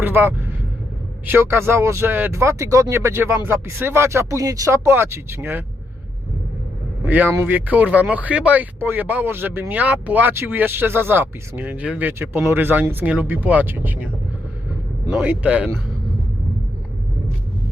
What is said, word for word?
kurwa się okazało, że dwa tygodnie będzie wam zapisywać, a później trzeba płacić, nie? Ja mówię, kurwa, no chyba ich pojebało, żebym ja płacił jeszcze za zapis, nie? Gdzie, wiecie, ponury za nic nie lubi płacić, nie? No i ten...